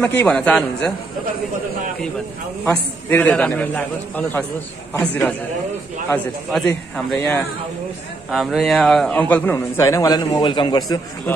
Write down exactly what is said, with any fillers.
के भन्न चाहनुहुन्छ? हस् धेरै धेरै धन्यवाद। हजुर हजुर हजुर अझै हाम्रो यहाँ हाम्रो यहाँ अङ्कल पनि हुनुहुन्छ होइन, उहाँलाई पनि म वेलकम गर्छु।